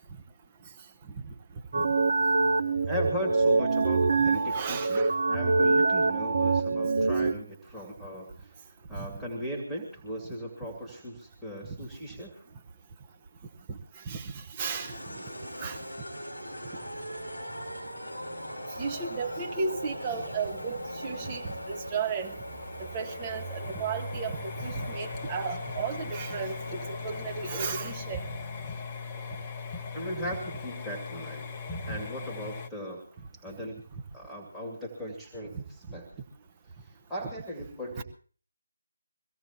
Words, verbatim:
I've heard so much about authentic sushi. I'm a little nervous about trying it from a, a conveyor belt versus a proper shus- uh, sushi chef. You should definitely seek out a good sushi restaurant. The freshness and the quality of the fish make uh, all the difference. It's a culinary revolution. I will have to keep that in mind. And what about the other uh, about the cultural aspect? Are there any particular